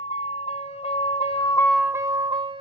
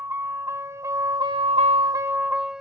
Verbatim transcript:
(no speech)